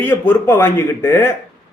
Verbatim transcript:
பெரிய பொறுப்பை வாங்கிக்கிட்டு